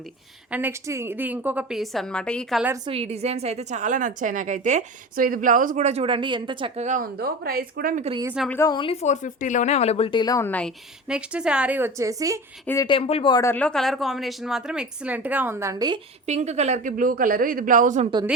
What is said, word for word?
And next ఇది ఇంకొక piece అనమాట. ఈ కలర్స్ ఈ డిజైన్స్ అయితే చాలా నచ్చాయి నాకైతే. సో ఇది బ్లౌజ్ కూడా చూడండి ఎంత చక్కగా ఉందో. ప్రైస్ కూడా మీకు రీజనబుల్గా ఓన్లీ ఫోర్ ఫిఫ్టీలోనే అవైలబిలిటీలో ఉన్నాయి. నెక్స్ట్ శారీ వచ్చేసి ఇది టెంపుల్ బార్డర్లో, కలర్ కాంబినేషన్ మాత్రం ఎక్సలెంట్గా ఉందండి. పింక్ కలర్కి బ్లూ కలర్ ఇది బ్లౌజ్ ఉంటుంది.